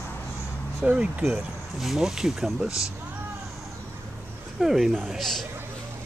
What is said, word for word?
Very good. And more cucumbers. Very nice.